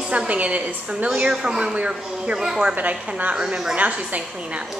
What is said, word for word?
Something in it is familiar from when we were here before, but I cannot remember. Now she's saying clean up.